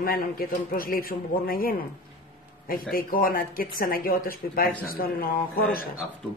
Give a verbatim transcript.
και των προσλήψεων που μπορούν να γίνουν. Έχετε εικόνα και τις αναγκαιότητες που υπάρχει στον χώρο σας.